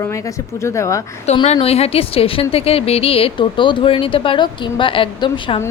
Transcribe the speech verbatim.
মায়ের কাছে পুজো দেওয়া। তোমরা নৈহাটি স্টেশন থেকে বেরিয়ে টোটোও ধরে নিতে পারো, কিংবা একদম সামনে